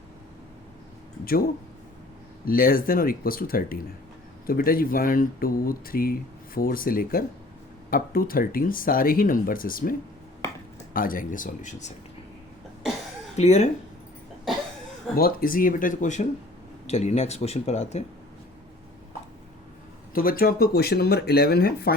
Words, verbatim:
जो less than और equal to thirteen है। तो बेटा जी वन टू थ्री फोर से लेकर अप टू थर्टीन सारे ही नंबर्स इसमें आ जाएंगे सॉल्यूशन सेट में। क्लियर है? बहुत इजी है बेटा जो क्वेश्चन। चलिए नेक्स्ट क्वेश्चन पर आते हैं। तो बच्चों आपको क्वेश्चन नंबर इलेवन है।